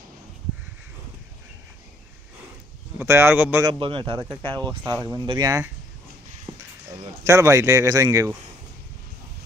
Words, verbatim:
बता यार गब्बर गब्बर में हटा रखा क्या वो सारा अंदर यहाँ। चल भाई ले कैसे वो